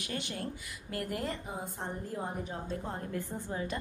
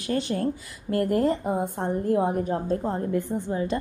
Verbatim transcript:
විශේෂයෙන් මේ දේ සල්ලි ඔයාගේ ජොබ් එක ඔයාගේ බිස්නස් වලට